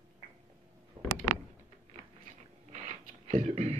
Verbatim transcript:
Et deux.